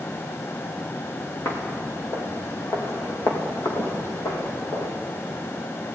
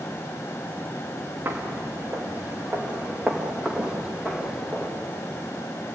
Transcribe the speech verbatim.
(no speech)